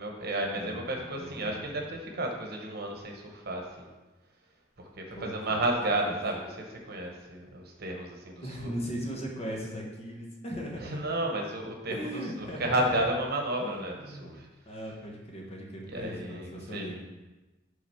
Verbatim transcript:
Meu- é, aí- mas aí meu pé ficou assim, acho que ele deve ter ficado coisa de um ano sem surfar, assim. Porque foi fazendo uma Putz. rasgada, sabe? Não sei se você conhece os termos assim do Não surf. sei se você conhece os Aquiles. Não, mas o, o termo do surf. Porque rasgada é uma manobra, né, do surf. Ah, pode crer, pode crer. Eu E conheço, nossa, aí, ou eu sou seja, horrível.